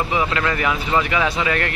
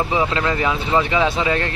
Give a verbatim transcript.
अब अपने अपने ध्यान से। चलो आजकल ऐसा रहेगा कि